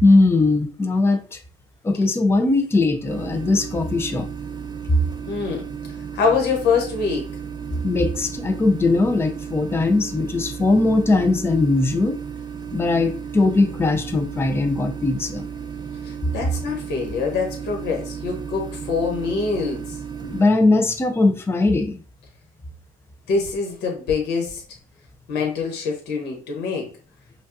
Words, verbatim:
Hmm. Now that. Okay, so one week later at this coffee shop, Hmm. How was your first week? mixed. I cooked dinner like four times, which was four more times than usual, but I totally crashed on Friday and got pizza. That's not failure, that's progress. You cooked four meals. But I messed up on Friday. This is the biggest mental shift you need to make.